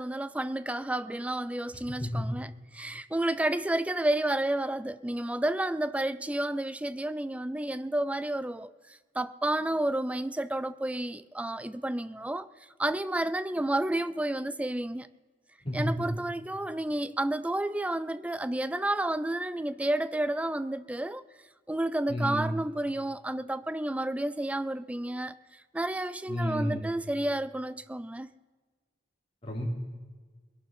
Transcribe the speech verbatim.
அதனால ஃபன்னுக்காக அப்படின்லாம் வந்து யோசிச்சீங்கன்னு வச்சுக்கோங்களேன், உங்களுக்கு கடைசி வரைக்கும் அந்த வெறி வரவே வராது. நீங்க முதல்ல அந்த பரீட்சையோ, அந்த விஷயத்தையோ நீங்க வந்து எந்த மாரி ஒரு தப்பான ஒரு மைண்ட் செட்டோட போய் அ இது பண்ணீங்களோ, அதே மாரி தான் நீங்க மறுபடியும் போய் வந்து செய்வீங்க. என்ன ம்ஹ்ம். பொறுத்தவரைக்கும் நீங்க அந்த தோல்விய வந்துட்டு அது எதனால வந்ததுன்னு நீங்க தேட தேட தான் வந்துட்டு, உங்களுக்கு அந்த ம். காரணம் புரியும். அந்த தப்ப நீங்க மறுபடியும் செய்யாம இருப்பீங்க. நெறைய விஷயங்கள் வந்துட்டு ம். சரியா இருக்கும்னு வச்சுக்கோங்களேன். ரொம்